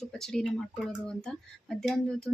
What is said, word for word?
ಎಷ್ಟು ಪಚಡಿನ ಮಾಡ್ಕೊಳ್ಳೋದು ಅಂತ. ಮಧ್ಯಾಹ್ನದ ಹೊತ್ತು